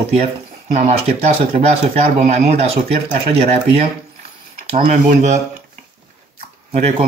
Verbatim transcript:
fiert. M-am așteptat să trebuia să fiarbă mai mult, dar s-o fiert așa de repede. Oameni buni, vă recomand.